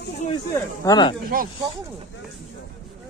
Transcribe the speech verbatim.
Ana.